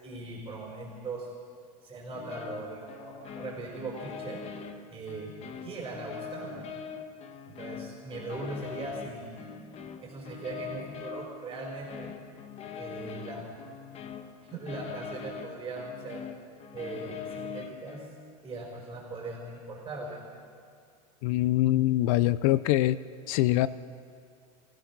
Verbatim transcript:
y por momentos se nota lo repetitivo cliché eh, llegan a gustar. Entonces mi pregunta sería si eso significa que en un futuro realmente eh, la, las canciones podrían ser eh, sintéticas y a las personas podrían importarle. Mm, vaya, creo que si llega